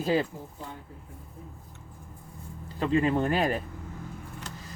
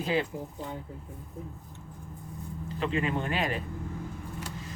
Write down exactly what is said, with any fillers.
เทพตกอยู่ในมือแน่เลย